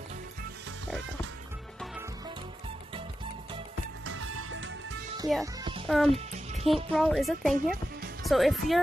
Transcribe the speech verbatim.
There we go. Yeah, um, paintball is a thing here. So if you're